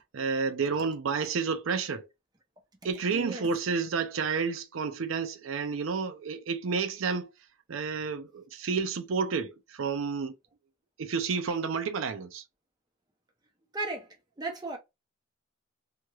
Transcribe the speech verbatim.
uh, their own biases or pressure. It Yes. reinforces the child's confidence, and you know it, it makes them uh, feel supported from, if you see from the multiple angles. Correct. That's what.